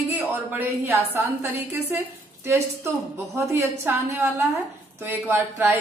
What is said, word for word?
और बड़े ही आसान तरीके से। टेस्ट तो बहुत ही अच्छा आने वाला है, तो एक बार ट्राई